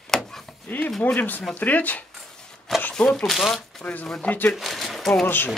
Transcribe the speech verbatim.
И будем смотреть, что туда производитель положил.